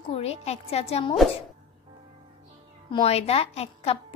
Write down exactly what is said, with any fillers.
করে এক চা চামচ, ময়দা এক কাপ